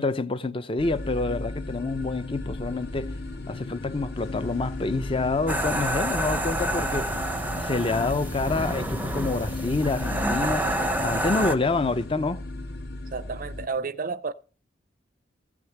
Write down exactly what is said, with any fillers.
estar al cien por ciento ese día, pero de verdad que tenemos un buen equipo, solamente hace falta como explotarlo más, y se ha dado cuenta, nos hemos dado cuenta porque se le ha dado cara a equipos como Brasil, Argentina, antes no goleaban, ahorita no. Exactamente, ahorita la,